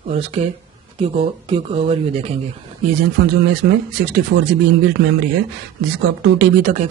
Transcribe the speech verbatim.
और उसके quick quick overview देखेंगे। ये ज़ेनफोन ज़ूम एस में sixty four G B inbuilt memory है, जिसको आप टू टी बी तक